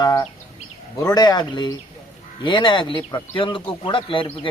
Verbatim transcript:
ಬುರುಡೆ ಆಗಲಿ ಏನೇ ಆಗಲಿ ಪ್ರತಿಯೊಂದಕ್ಕೂ ಕೂಡ ಕ್ಲಾರಿಫಿಕೇಶನ್